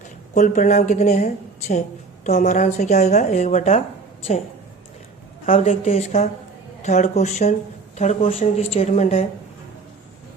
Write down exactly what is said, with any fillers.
कुल परिणाम कितने हैं? छः। तो हमारा आंसर क्या आएगा? एक बटा छः। अब देखते हैं इसका थर्ड क्वेश्चन। थर्ड क्वेश्चन की स्टेटमेंट है